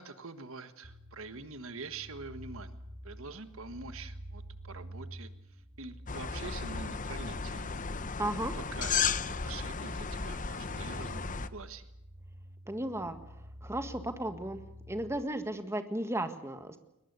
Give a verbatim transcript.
Такое бывает. Прояви ненавязчивое внимание. Предложи помочь вот по работе или пообщайся на нейтральные темы. Ага, Покажи, что отношения для тебя важнее разногласий. поняла. Хорошо, попробую. Иногда, знаешь, даже бывает неясно,